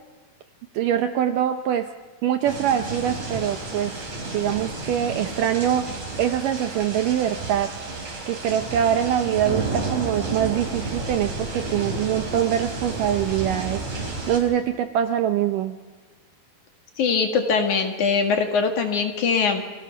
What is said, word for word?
Yo recuerdo pues muchas travesuras, pero pues digamos que extraño esa sensación de libertad que creo que ahora en la vida adulta como es más difícil tener porque tienes un montón de responsabilidades. No sé si a ti te pasa lo mismo. Sí, totalmente. Me recuerdo también que